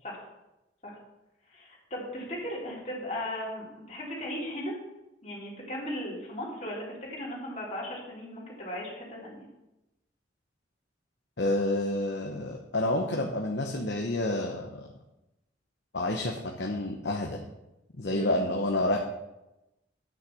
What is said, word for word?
صح صح. طب تفتكر هتبقى تحب تعيش هنا، يعني تكمل في مصر، ولا تفتكر ان مثلا بعد عشر سنين ممكن تبقى عايش في حتة تانية؟ آه، انا ممكن ابقى من الناس اللي هي عايشه في مكان اهدى، زي بقى اللي هو انا رايح